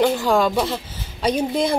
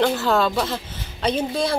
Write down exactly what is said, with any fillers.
Ang haba. Ayun, be.